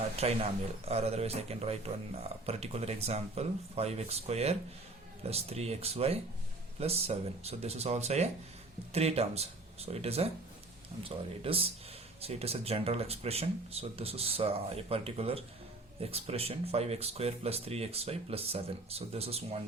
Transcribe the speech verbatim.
uh, trinomial, or otherwise I can write one uh, particular example, five x square plus three x y plus seven. So this is also a three terms. So it is a I'm sorry it is so it is a general expression. So this is uh, a particular expression, five x square plus three x y plus seven. So this is one